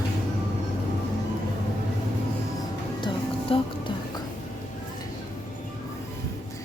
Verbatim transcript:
Так, так, так.